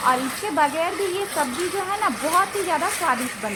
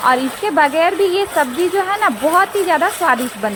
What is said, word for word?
और इसके बगैर भी ये सब्ज़ी जो है ना बहुत ही ज़्यादा स्वादिष्ट बनती है।